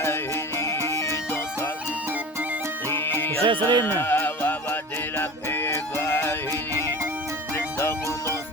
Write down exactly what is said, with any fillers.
Ще зрівне.